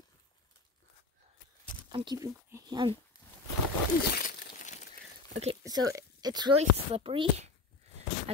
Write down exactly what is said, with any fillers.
I'm keeping my hand. Okay, so it's really slippery.